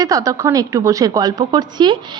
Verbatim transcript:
ততক্ষণ একটু বসে গল্প করছি।